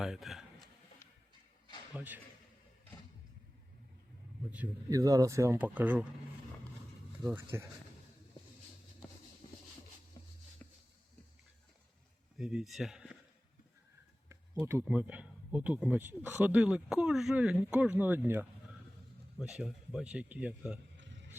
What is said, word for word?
Бач. І зараз я вам покажу трошки. Дивіться. Отут ми, отут ми ходили кожен, кожного дня. Ось, бачите, яка